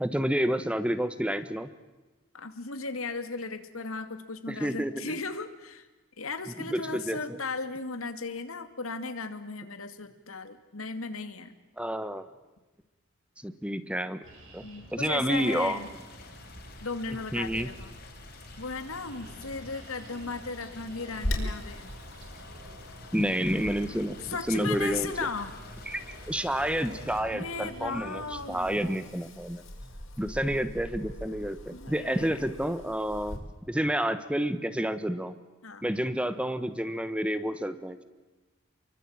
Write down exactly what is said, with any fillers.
अच्छा, मुझे ये बात सुनाओ कि देखो उसकी लाइन सुनाओ। आ, मुझे नहीं याद उसके लिरिक्स, पर हाँ कुछ कुछ मैं गा सकती हूँ। यार उसके लिए कुछ थोड़ा कुछ सुर जैसे। ताल भी होना चाहिए ना, पुराने गानों में है मेरा सुर ताल, नए में नहीं है। हाँ, अच्छा, ठीक है। हम्म, वैसे कुछ मैं ऐसा अभी है, ओ, दो मिनट में हम्म, बताती हूँ हम्म। देखो। वो है ना, सिर कदम माते रखांगी रांझी आवे। नहीं नहीं, मैंने नहीं सुना, सच सुनना में नहीं पड़ेगा मुझे। सुना? शायद शायद हे कंफर्म नहीं है, राम। शायद नहीं सुना है मैंने। गुस्सा नहीं करते, ऐसे गुस्सा नहीं करते, जैसे ऐसे कर सकता हूँ। अ, जैसे मैं आजकल कैसे गाने सुन रहा हूँ, मैं हाँ। जिम जाता हूँ तो जिम में मेरे वो चलते हैं,